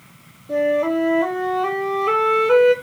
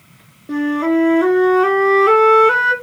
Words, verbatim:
(no speech)